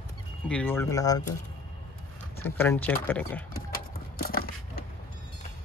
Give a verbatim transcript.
बीस वोल्ट में लगा कर करंट चेक करेंगे।